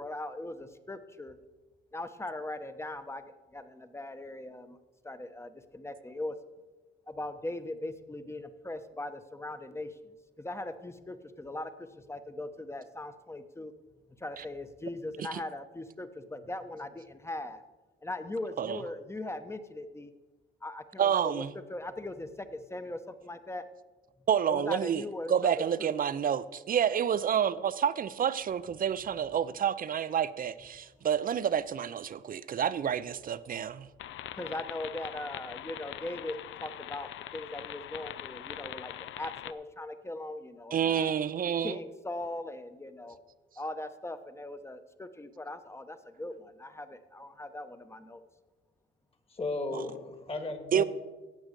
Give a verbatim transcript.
out. It was a scripture, and I was trying to write it down, but I got in a bad area and started uh, disconnecting. It was about David basically being oppressed by the surrounding nations. Because I had a few scriptures, because a lot of Christians like to go to that Psalms twenty-two and try to say it's Jesus, and I had a few scriptures, but that one I didn't have. And I, you were, you were, you had mentioned it. The I, I can't remember um, what scripture. I think it was in Second Samuel or something like that. Hold on, let me go back and look at my notes. Yeah, it was. Um, I was talking to Futcher because they was trying to overtalk him. I ain't like that. But let me go back to my notes real quick because I be writing this stuff down. Because I know that uh, you know, David talked about the things that he was going through. You know, like the Absalom was trying to kill him. You know, mm-hmm. King Saul, and you know all that stuff. And there was a scripture you put. I said, "Oh, that's a good one." I haven't. I don't have that one in my notes. So I got. It,